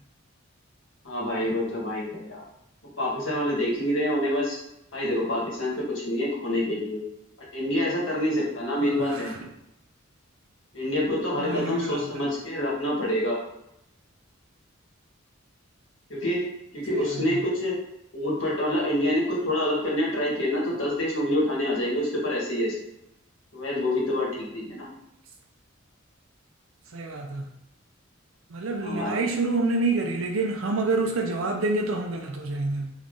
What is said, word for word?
हाँ भाई वो तो भाई है यार। वो पाकिस्तान वाले देख ही नहीं रहे हैं, उन्हें बस भाई देखो पाकिस्तान पे कुछ नहीं है खोने के लिए, बट इंडिया ऐसा कर नहीं सकता ना, मेन बात है। इंडिया को तो हर कदम सोच समझ के रखना पड़ेगा, क्योंकि क्योंकि उसने कुछ ऊट पटांगा, इंडिया ने कुछ थोड़ा अलग करने ट्राई किया ना, तो दस देश उंगली उठाने आ जाएंगे उसके ऊपर ऐसे ही ऐसे। तो यार वो भी तो बात ठीक नहीं है ना। सही बात है। मतलब हाँ लड़ाई शुरू हमने नहीं करी, लेकिन हम अगर उसका जवाब देंगे तो हम गलत हो जाएंगे।